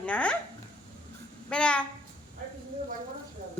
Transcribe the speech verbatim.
না বেড়া